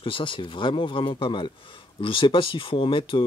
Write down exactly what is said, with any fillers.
Parce que ça, c'est vraiment, vraiment pas mal. Je sais pas s'il faut en mettre